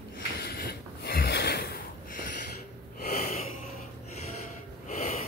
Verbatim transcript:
(no speech)